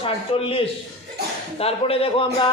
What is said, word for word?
আটচল্লিশ। তারপরে দেখো আমরা